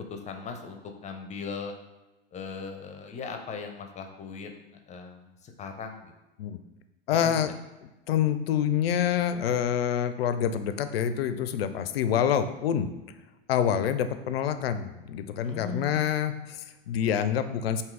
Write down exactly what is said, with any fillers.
keputusan Mas untuk ngambil, eee, ya apa yang Mas lakuin, eee, sekarang gitu? Mmm, eee, tentunya, eee, keluarga terdekat ya itu itu sudah pasti walaupun awalnya dapat penolakan gitu kan karena Mmm. dianggap bukan